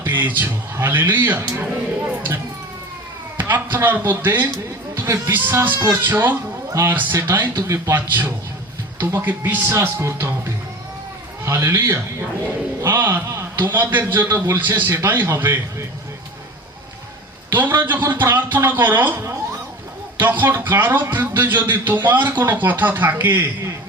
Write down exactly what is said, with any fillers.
পেয়েছো। হালেলুয়া। প্রার্থনার মধ্যে তুমি বিশ্বাস করছো আর সেটাই তুমি পাচ্ছ। তোমাকে বিশ্বাস করতে হবে। হালেলুয়া। আর তোমাদের জন্য বলছে সেটাই হবে। তোমরা যখন প্রার্থনা করো তখন কারো বিরুদ্ধে যদি তোমার কোনো কথা থাকে